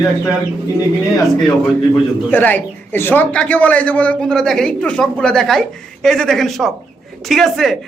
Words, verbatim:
কিনে কিনে আজকে এই পর্যন্ত রাইট এই শখ কাকে বলে এই যে বন্ধুরা দেখেন একটু শখগুলো দেখাই এই যে দেখেন শখ ঠিক আছে